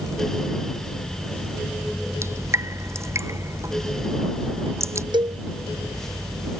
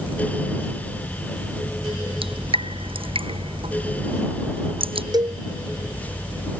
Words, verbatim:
(no speech)